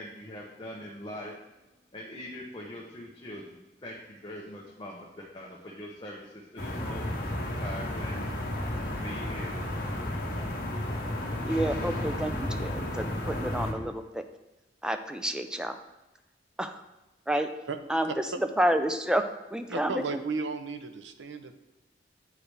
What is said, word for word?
you have done in life, and even for your two children. Thank you very much, Mama Donna, for your services to this time and me. Yeah, okay, thank you, Terry, for putting it on a little thick. I appreciate y'all. Right? Um, this is the part of the show we come. Like we all needed to stand up.